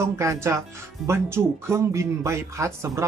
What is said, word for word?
ต้องการจะบรรจุเครื่องบินใบพัดสำหรับ